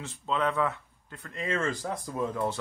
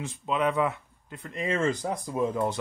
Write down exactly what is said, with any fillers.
whatever, different eras, that's the word I was